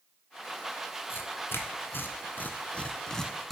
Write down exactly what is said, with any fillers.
(no speech)